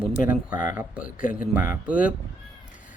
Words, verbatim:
หมุนไปทางขวาครับเปิดเครื่องขึ้นมาปุ๊บ